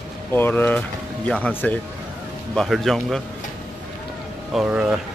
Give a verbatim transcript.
और यहाँ से बाहर जाऊंगा और